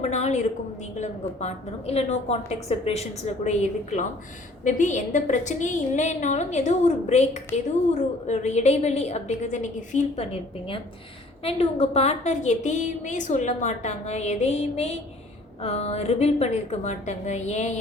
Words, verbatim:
ரொம்ப நாள் இருக்கும் நீங்களும் உங்கள் பார்ட்னரும், இல்லை நோ கான்டாக்ட் செப்பரேஷன்ஸில் கூட இருக்கலாம். மேபி எந்த பிரச்சனையும் இல்லைன்னாலும் ஏதோ ஒரு பிரேக், ஏதோ ஒரு ஒரு இடைவெளி அப்படிங்கிறத நீங்கள் ஃபீல் பண்ணியிருப்பீங்க. அண்ட் உங்கள் பார்ட்னர் எதையுமே சொல்ல மாட்டாங்க, எதையுமே ரிவீல் பண்ணியிருக்க மாட்டாங்க. ஏன்